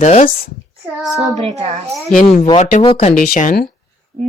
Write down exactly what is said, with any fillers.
the so in whatever condition